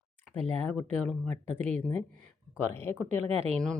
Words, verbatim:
അപ്പോൾ എല്ലാ കുട്ടികളും വട്ടത്തിലിരുന്ന് കുറേ കുട്ടികൾ കരയുന്നു.